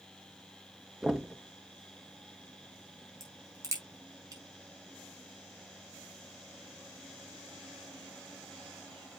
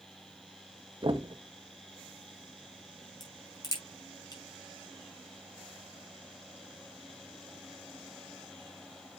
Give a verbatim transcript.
(no speech)